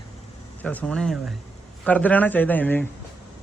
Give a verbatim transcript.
ਚੱਲ ਸੋਹਣੇ ਆ ਵੈਸੇ, ਕਰਦੇ ਰਹਿਣਾ ਚਾਹੀਦਾ ਐਵੇਂ।